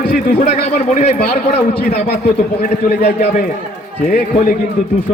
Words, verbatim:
দুশো টাকা আমার মনে হয় বার করা উচিত। আবার তো পকেটে চলে যাই যাবে চেক হলে কিন্তু দুশো